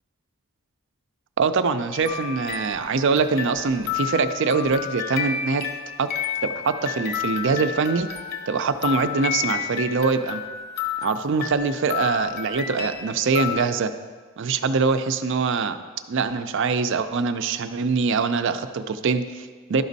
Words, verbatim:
اه طبعا انا شايف ان عايز اقول لك ان اصلا في فرق كتير قوي دلوقتي بتهتم ان هي تحط تبقى حاطه في ال- في الجهاز الفني، تبقى حاطه معد نفسي مع الفريق اللي هو يبقى على طول مخلي الفرقه اللعيبه تبقى نفسيا جاهزه. مفيش حد اللي هو يحس ان هو لا انا مش عايز او انا مش هاممني او انا لا خدت بطولتين. ده